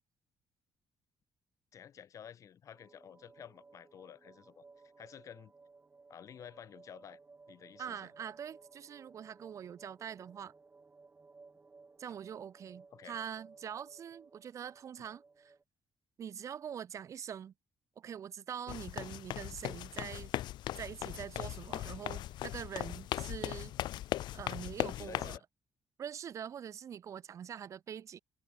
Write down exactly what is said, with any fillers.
怎样讲交代清楚？他可以讲哦，这票买买多了还是什么？还是跟啊另外一半有交代？你的意思是啊啊，对，就是如果他跟我有交代的话，这样我就 OK。？OK，他只要是我觉得通常你只要跟我讲一声 OK，我知道你跟你跟谁在在一起在做什么，然后那个人是呃你有跟我认识的，或者是你跟我讲一下他的背景，